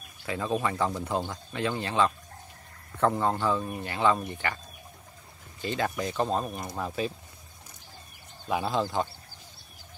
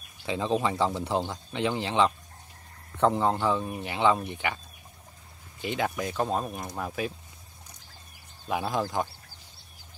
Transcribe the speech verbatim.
thì nó cũng hoàn toàn bình thường thôi, nó giống như nhãn lông, không ngon hơn nhãn lông gì cả, chỉ đặc biệt có mỗi một màu tím là nó hơn thôi.